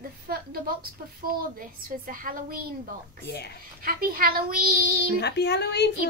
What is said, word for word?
the the box before this was the Halloween box. Yeah. Happy Halloween! Happy Halloween!